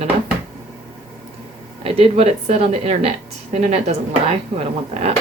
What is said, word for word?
enough. I did what it said on the internet. The internet doesn't lie. Oh, I don't want that.